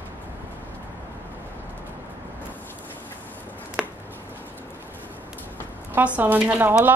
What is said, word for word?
خاصة من هلا والله